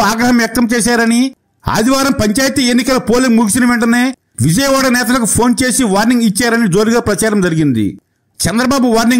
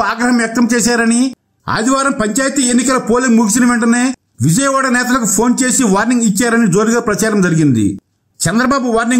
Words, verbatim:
ఆగ్రహం వ్యక్తం చేశారని, ఆదివారం పంచాయతీ ఎన్నికల పోలింగ్ ముగిసిన వెంటనే విజయవాడ నేతలకు ఫోన్ చేసి వార్నింగ్ ఇచ్చారని జోరుగా ప్రచారం జరిగింది. చంద్రబాబు వార్నింగ్